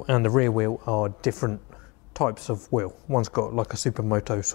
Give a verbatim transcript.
and the rear wheel are different types of wheel. One's got like a Supermoto